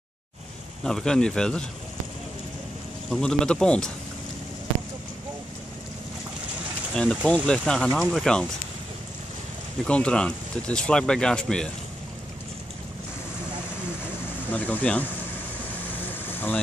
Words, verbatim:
Nou, we kunnen niet verder. We moeten met de pont. En de pont ligt naar aan de andere kant. Je komt eraan. Dit is vlakbij Gaasmeer. Maar daar komt hij aan.